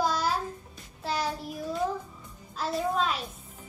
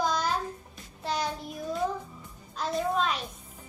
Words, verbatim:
one tell you otherwise.